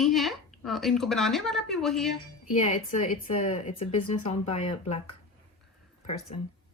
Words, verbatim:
है, इनको बनाने वाला भी वही है. Yeah, it's a it's a it's a business owned by a black person.